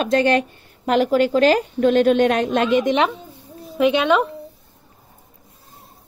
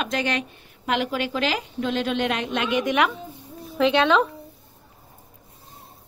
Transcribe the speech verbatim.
সব জায়গায় ভালো করে করে ডলে ডলে লাগিয়ে দিলাম। হয়ে গেল।